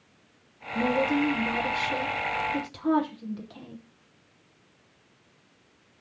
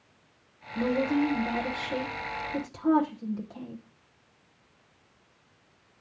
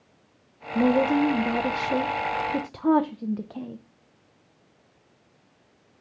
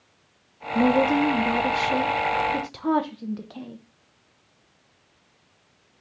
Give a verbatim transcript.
Melody and Battleship, which tottered in decay.